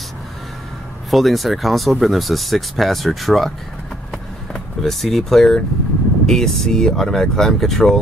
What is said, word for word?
Folding center console, but there's a six-passenger truck. We have a C D player, A C, automatic climate control.